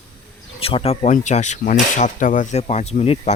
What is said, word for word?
ছটা পঞ্চাশ মানে সাতটা বাজতে পাঁচ মিনিট বাকি।